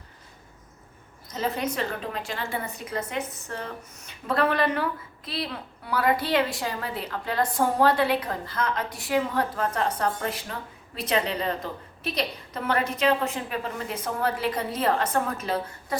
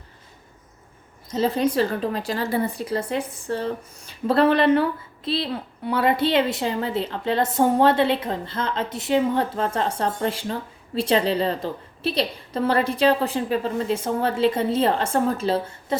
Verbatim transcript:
Hello friends, welcome to my channel Dhanashree classes. बघा मुलांनो, की मराठी या विषयामध्ये आपल्याला संवाद लेखन हा अतिशय महत्त्वाचा असा प्रश्न विचारलेला जातो. ठीक आहे, तर मराठीच्या क्वेश्चन पेपरमध्ये संवाद लेखन लिहा असं म्हटलं तर